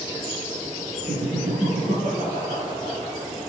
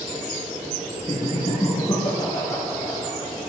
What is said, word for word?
(no speech)